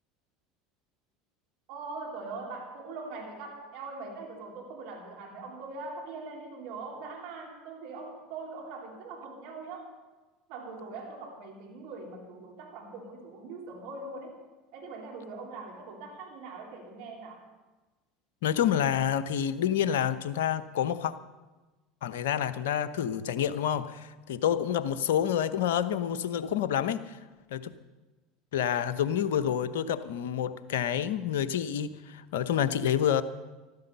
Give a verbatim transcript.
Ôi ôi trời ơi, bạn cũ lâu ngày mới gặp. Eo ơi, mấy ngày vừa rồi tôi không được làm dự án với ông, tôi á, phát điên lên đi, tôi nhớ ông dã man. Tôi thấy ông, tôi với ông làm việc rất là hợp nhau nhá. Mà vừa rồi á, tôi gặp mấy cái người mà kiểu đối tác toàn cực ấy, rồi như dở hơi luôn ấy. Ê, thế mấy ngày vừa rồi ông làm với các đối tác khác như nào đấy, kể tôi nghe xem nào. Nói chung là thì đương nhiên là chúng ta có một khoảng khoảng thời gian là chúng ta thử trải nghiệm đúng không? Thì tôi cũng gặp một số người cũng hợp nhưng mà một số người cũng không hợp lắm ấy. Nói chung là giống như vừa rồi tôi gặp một cái người chị, nói chung là chị đấy vừa